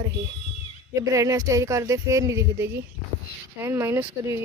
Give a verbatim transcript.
रही ये ब्राइटनेस तेज कर दे फिर नहीं दिखते जी। टेन माइनस करी